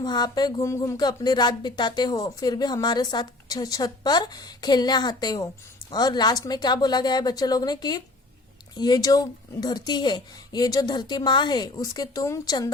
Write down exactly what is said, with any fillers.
वहाँ पे घूम घूम के अपनी रात बिताते हो, फिर भी हमारे साथ छत पर खेलने आते हो। और लास्ट में क्या बोला गया है बच्चे लोग ने कि ये जो धरती है, ये जो धरती माँ है, उसके तुम चंदा